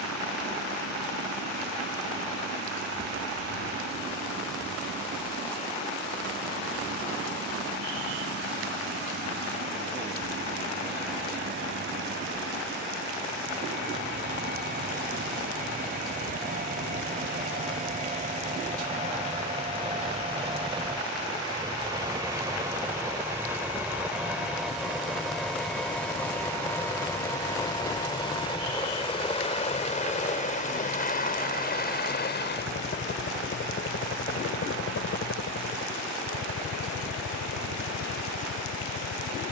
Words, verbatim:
(no speech)